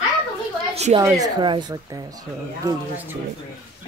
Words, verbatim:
She always cries like that, so I'm getting used to it.